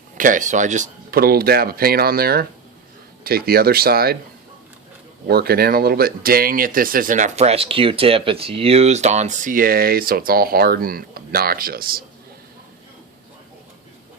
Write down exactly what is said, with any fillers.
Okay, so I just put a little dab of paint on there. Take the other side, work it in a little bit. Dang it, this isn't a fresh Q-tip. It's used on C A, so it's all hard and obnoxious.